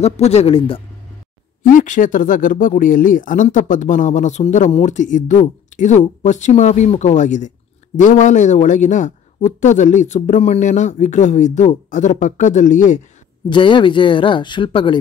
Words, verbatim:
ಪೂಜೆಗಳಿಂದ. ಈ ಕ್ಷೇತ್ರದ ಗರ್ಭಗುಡಿಯಲ್ಲಿ ಅನಂತ ಪದ್ಮನಾಭನ ಸುಂದರ ಮೂರ್ತಿ ಇದ್ದು ಇದು ಪಶ್ಚಿಮಾಭಿಮುಖವಾಗಿದೆ. ದೇವಾಲಯದ ಒಳಗಿನ ಉತ್ತದಲ್ಲಿ ಸುಬ್ರಹ್ಮಣ್ಯನ ವಿಗ್ರಹವಿದ್ದು ಅದರ ಪಕ್ಕದಲ್ಲಿಯೇ ಜಯ ವಿಜಯರ ಶಿಲ್ಪಗಳಿವೆ.